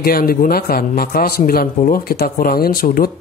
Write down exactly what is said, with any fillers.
yang digunakan, maka sembilan puluh kita kurangin sudut